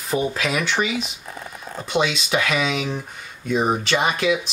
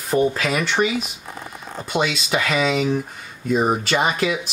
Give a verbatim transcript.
full pantries, a place to hang your jackets,